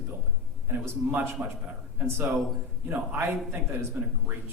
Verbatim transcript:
building, and it was much, much better. And so, you know, I think that has been a great